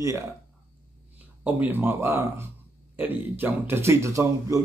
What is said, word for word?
Yeah, I'll be in my bar. Eddie John to see the song.